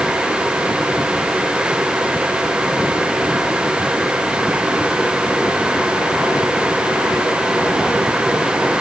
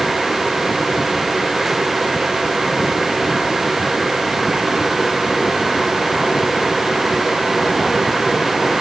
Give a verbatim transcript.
(no speech)